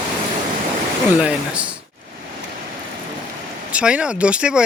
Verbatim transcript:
छैन दोस्तै भयो।